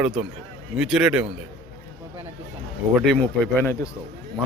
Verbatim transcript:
అడుగుతుండ్రు. మీ rate ఏముంది? ఒకటి ముప్పై పైన అయితే ఇస్తావు.